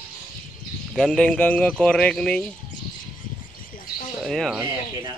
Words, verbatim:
Gandeng kang korek nih. Ayan.